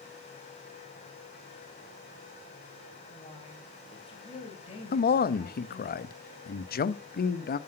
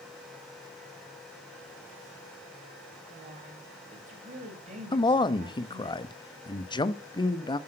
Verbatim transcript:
"Come on," he cried, and jumping back